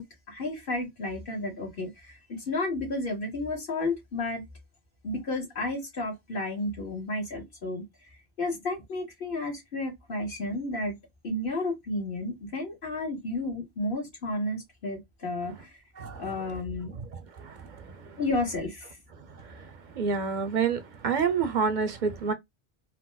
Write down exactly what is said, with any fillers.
I felt lighter that okay, it's not because everything was solved, but because I stopped lying to myself. So, yes, that makes me ask you a question that, in your opinion, when are you most honest with uh, um, yourself? Yeah, when I am honest with my